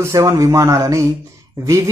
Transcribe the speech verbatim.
seven విమానాలని వివి